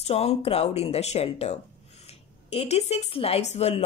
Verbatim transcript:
strong crowd in the shelter. eighty-six lives were lost.